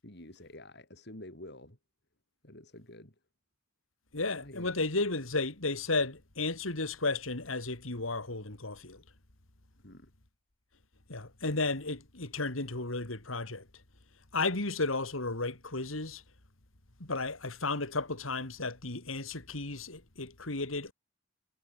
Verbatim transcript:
to use A I. Assume they will. That is a good... Yeah, and what they did was they, they said, answer this question as if you are Holden Caulfield. Hmm. Yeah, and then it, it turned into a really good project. I've used it also to write quizzes, but I, I found a couple times that the answer keys it, it created